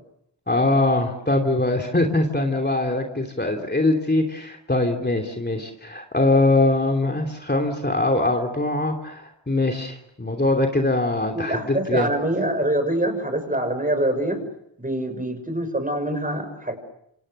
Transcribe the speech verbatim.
اه طب بس استنى بقى ركز في أسئلتي. طيب ماشي ماشي. آه مقاس خمسة أو أربعة. ماشي الموضوع ده كده. أنت الأحداث حددت جامد. العالمية الرياضية الأحداث العالمية الرياضية بي- بيبتدوا يصنعوا منها حاجة.